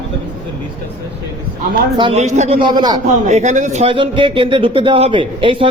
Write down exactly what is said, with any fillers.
আমার লিস্ট থাকলে হবে না, এখানে যে ছয় জনকে কেন্দ্রে ঢুকতে দেওয়া হবে, এই